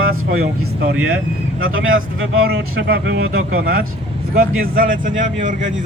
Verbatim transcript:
ma swoją historię, natomiast wyboru trzeba było dokonać zgodnie z zaleceniami organizacji.